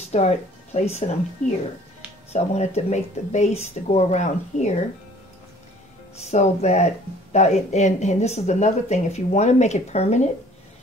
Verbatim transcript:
start placing them here. So I wanted to make the base to go around here, so that, uh, it, and, and this is another thing, if you want to make it permanent,